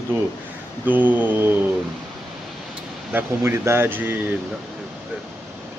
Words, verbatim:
do, do, da comunidade